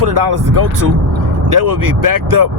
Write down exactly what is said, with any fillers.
for the dollars to go to, they will be backed up